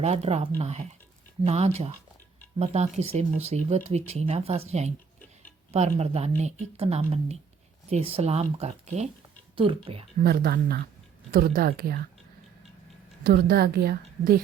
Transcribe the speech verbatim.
ਬੜਾ ਡਰਾਵਨਾ ਹੈ, ਨਾ ਜਾ, ਮਤਾਂ ਕਿਸੇ ਮੁਸੀਬਤ ਵਿੱਚ ਹੀ ਨਾ ਫਸ ਜਾਈਂ। ਪਰ ਮਰਦਾਨੇ ਇੱਕ ਨਾ ਮੰਨੀ ਅਤੇ ਸਲਾਮ ਕਰਕੇ ਤੁਰ ਪਿਆ। ਮਰਦਾਨਾ ਤੁਰਦਾ ਗਿਆ ਤੁਰਦਾ ਗਿਆ ਦੇਖ